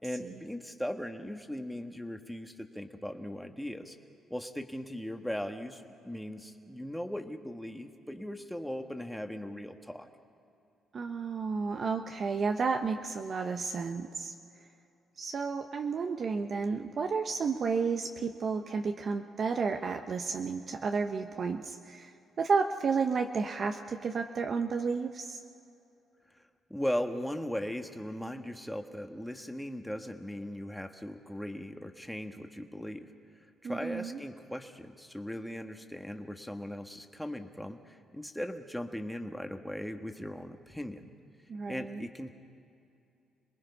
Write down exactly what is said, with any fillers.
And being stubborn usually means you refuse to think about new ideas, while sticking to your values means you know what you believe, but you are still open to having a real talk. Oh, okay. Yeah, that makes a lot of sense. So I'm wondering then, what are some ways people can become better at listening to other viewpoints without feeling like they have to give up their own beliefs? Well, one way is to remind yourself that listening doesn't mean you have to agree or change what you believe. Try Mm-hmm. asking questions to really understand where someone else is coming from instead of jumping in right away with your own opinion. And Right. it can